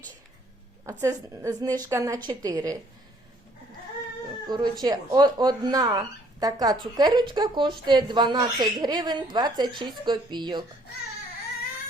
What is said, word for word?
А це знижка на чотири. Коротше, одна така цукерочка коштує дванадцять гривень двадцять шість копійок.